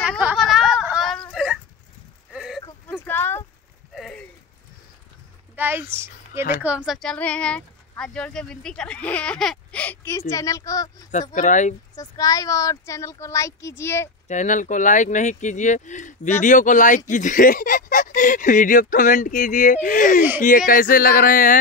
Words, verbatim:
बनाओ और खूब पुचकाओ। गाइज ये देखो हम सब चल रहे हैं, हाथ जोड़ के विनती कर रहे हैं कि इस चैनल को सब्सक्राइब सब्सक्राइब और चैनल को लाइक कीजिए। चैनल को लाइक नहीं कीजिए, वीडियो को लाइक कीजिए, वीडियो कमेंट कीजिए कि ये कैसे लग रहे हैं।